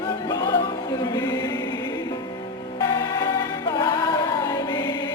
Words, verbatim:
belong to me.